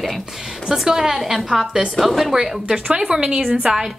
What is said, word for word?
So let's go ahead and pop this open. Where there's twenty-four minis inside.